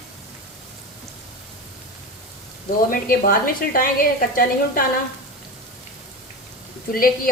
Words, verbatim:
दो मिनट के बाद में उल्टाएंगे, कच्चा नहीं उल्टाना। चूल्हे की